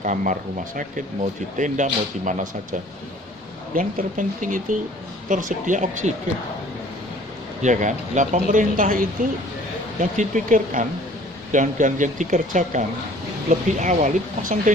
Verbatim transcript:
kamar rumah sakit, mau di tenda, mau di mana saja. Yang terpenting itu tersedia oksigen, ya kan? Lah pemerintah itu yang dipikirkan dan dan yang dikerjakan lebih awal itu pasang tenda.